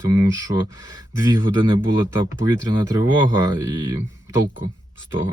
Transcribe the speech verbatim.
тому що дві години була та повітряна тривога і толку з того.